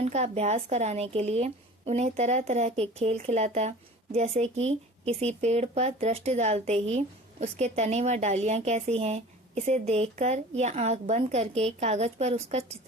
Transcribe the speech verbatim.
का अभ्यास कराने के लिए उन्हें तरह तरह के खेल खिलाता, जैसे कि किसी पेड़ पर दृष्टि डालते ही उसके तने व डालियां कैसी हैं, इसे देखकर या आंख बंद करके कागज पर उसका